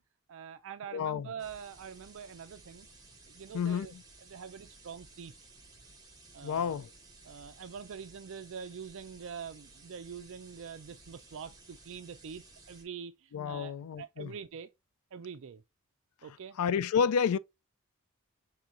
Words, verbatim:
Uh, and I remember, Wow. I remember another thing. You know, they Mm-hmm. they have very strong teeth. Uh, Wow. uh, and one of the reasons is they're using um, they're using uh, this maswak to clean the teeth every uh, Wow. Okay. every day, every day. Okay. Are you sure they are human?